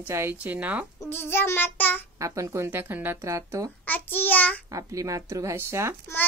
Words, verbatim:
आईचे नाव जिजामाता। आपण कोणत्या खंडात राहतो? आशिया। आपली मातृभाषा